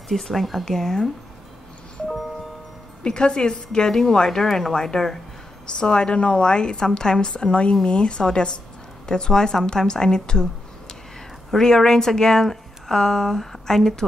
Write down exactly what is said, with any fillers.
this length again because it's getting wider and wider. So I don't know why it's sometimes annoying me. So that's that's why sometimes I need to rearrange again. Uh, I need to